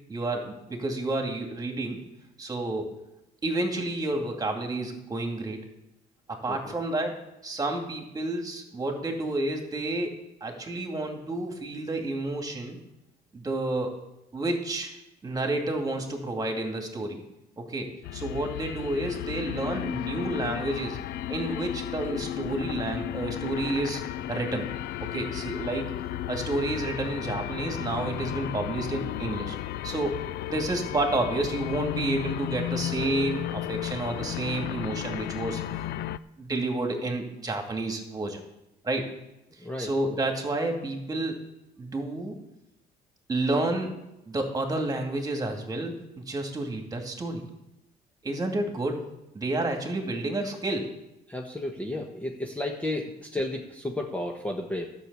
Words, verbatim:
you are because you are u- reading, so eventually your vocabulary is going great. Apart from that, some people's what they do is they actually want to feel the emotion the which narrator wants to provide in the story. Okay, so what they do is they learn new languages in which the story lang- uh, story is written. Okay, see, like a story is written in Japanese, now it has been published in English. So this is but obvious you won't be able to get the same affection or the same emotion which was delivered in Japanese version, right? Right. So that's why people do learn the other languages as well just to read that story. Isn't it good? They are actually building a skill. Absolutely, yeah. It, it's like a stealthy superpower for the brave.